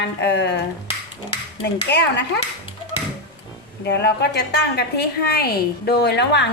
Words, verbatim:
เอ่อหนึ่งแก้วนะคะเดี๋ยวเราก็จะตั้งกะทิให้โดยระหว่าง